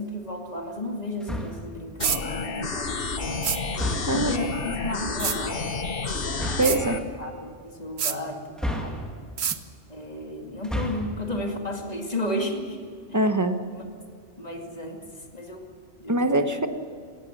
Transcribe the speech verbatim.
sempre volto lá, mas eu não vejo as crianças brincando. Isso. No celular. É, não que eu também faço isso hoje. Uhum. Mas antes. Mas eu. Mas é diferente.